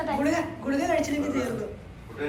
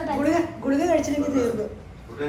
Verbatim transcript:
ഗുളിക ഗുളിക കഴിച്ചില്ലെങ്കിൽ തീർന്നു.